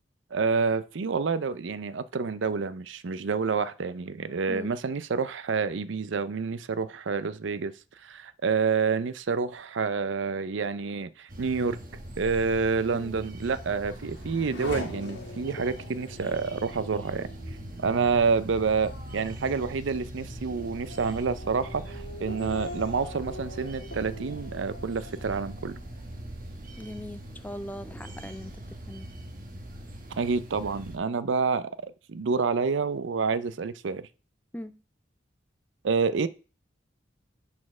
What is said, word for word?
آه في والله دو يعني اكتر من دولة، مش مش دولة واحدة يعني. آه مم. مثلا نفسي اروح آه، ايبيزا، ومن نفسي اروح آه، لوس فيجاس. آه نفسي اروح آه يعني نيويورك، آه لندن. لا آه في في دول يعني، في حاجات كتير نفسي اروح ازورها يعني. انا ببقى يعني الحاجة الوحيدة اللي في نفسي ونفسي اعملها الصراحة، ان لما اوصل مثلا سن ال ثلاثين اكون لفيت العالم كله. جميل، ان شاء الله تحقق اللي انت بتتمناه. اكيد طبعا. انا بقى دور عليا وعايز اسالك سؤال. مم. آه، ايه